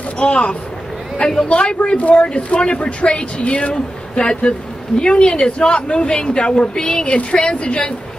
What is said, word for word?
off. And the library board is going to portray to you that the union is not moving, that we're being intransigent,